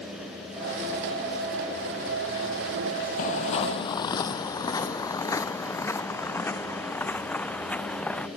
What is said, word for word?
(no speech)